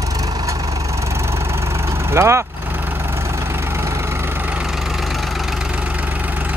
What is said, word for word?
Hello.